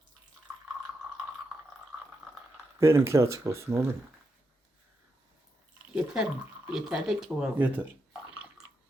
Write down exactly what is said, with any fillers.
Benimki açık olsun, olur mu? Yeter mi? Yeter de kıvamı. Yeter.